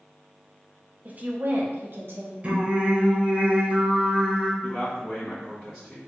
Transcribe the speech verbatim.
If you win, he continued. He laughed away my protest, too.